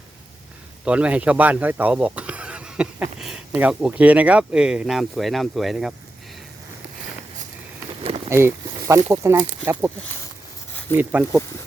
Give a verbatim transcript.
ตอนไม่ให้ชาวบ้านเขาให้เต๋าบอกนะครับโอเคนะครับเออน้ำสวยน้ำสวยนะครับไอ้ฟันครบทนายรับครบมีดฟันครบ